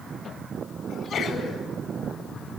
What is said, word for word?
(no speech)